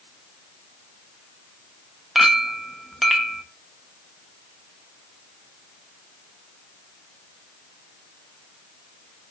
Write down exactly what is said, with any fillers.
(no speech)